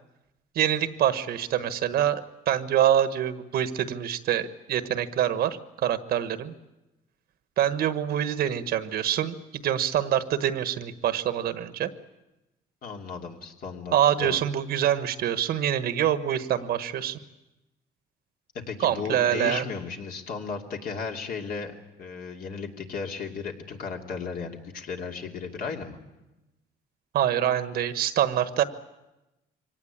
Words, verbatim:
Yenilik başlıyor işte mesela. Ben diyor, aa diyor, bu build dediğimiz işte yetenekler var karakterlerin. Ben diyor bu build'i deneyeceğim diyorsun. Gidiyorsun standartta deniyorsun ilk başlamadan önce. Anladım, Aa standartta. diyorsun bu güzelmiş diyorsun. Yeni ligi o build'den başlıyorsun. E peki Komple bu öyle. değişmiyor mu? Şimdi standarttaki her şeyle e, yenilikteki her şey bire, bütün karakterler yani güçleri her şey birebir aynı mı? Hayır, aynı değil. Standartta